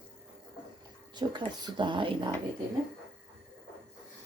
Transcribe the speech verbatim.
Çok az su daha ilave edelim.